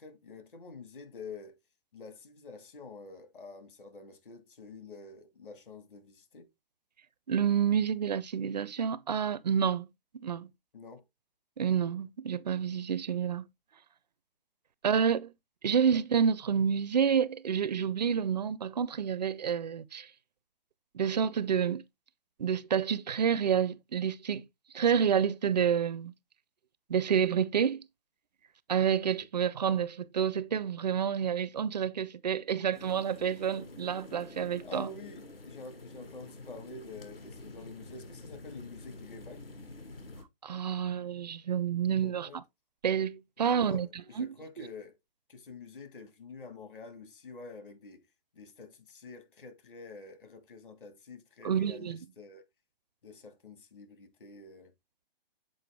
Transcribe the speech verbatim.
très, il y a un très beau musée de, de la civilisation euh, à Amsterdam. Est-ce que tu as eu le- la chance de visiter? Le musée de la civilisation? Ah non, non, Non? heu, non, j'ai pas visité celui-là. Heu, j'ai visité un autre musée, je j'oublie le nom. Par contre, il y avait, heu, des sortes de de statues très réalistiques, très réalistes de des célébrités avec lesquelles tu pouvais prendre des photos. C'était vraiment réaliste. On dirait que c'était exactement la personne là placée avec Ah toi. oui, j'ai j'ai entendu parler de, de ce genre de musée. Est-ce que ça s'appelle le musée Grévin? Ah, je ne me Peut-être. rappelle Je pas crois, je honnêtement. crois que, que ce musée était venu à Montréal aussi, ouais, avec des, des statues de cire très, très euh, représentatives, très Oui, oui. réalistes euh, de certaines célébrités. euh.